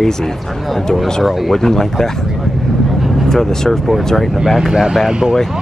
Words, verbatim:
Crazy. The doors are all wooden like that. Throw the surfboards right in the back of that bad boy.